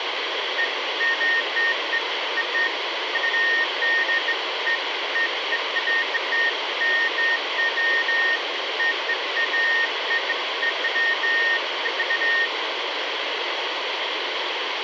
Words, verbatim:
(no speech)